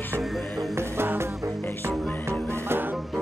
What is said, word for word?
(no speech)